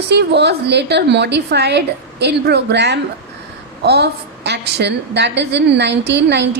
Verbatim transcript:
Policy was later modified in Program of Action, that is in nineteen ninety.